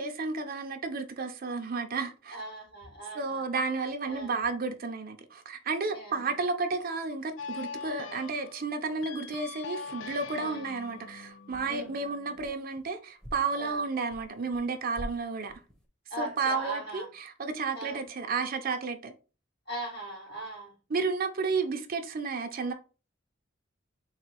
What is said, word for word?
చేశాను కదా అన్నట్టు గుర్తుకొస్తదనమాట. ఆహా! సో, ఆహా! దానివల్ల ఇవన్నీ ఆ! బాగా గుర్తున్నాయి నాకి. And yeah! పాటలొక్కటే కాదు ఇంకా గుర్తుకు అంటే చిన్నతనాన్ని గుర్తు చేసేవి ఫుడ్‌లో కూడా ఆ! ఉన్నాయనమాట. మాయి హుహు. మేమున్నప్పుడు ఏమంటే పావలా ఆ! ఉండే అనమాట. మేముండే కాలంలో గూడా. సో, అచ్చా! ఆహా! పావలాకి ఒక ఆ! చాక్లెట్ ఒచ్చేది. ఆశ చాక్లెట్. ఆహా! ఆ! మీరున్నప్పుడు ఈ బిస్కెట్స్ ఉన్నాయా? చంద